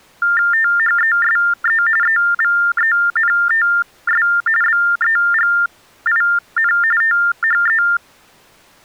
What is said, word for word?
(no speech)